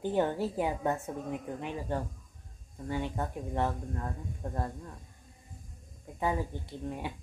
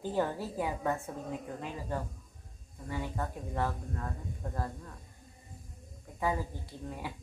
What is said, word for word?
thì giờ cái gia ba số bình này từ nay là không từ nay này có cái vlog đừng nói nó thật là nó cái ta là cái kinh mẹ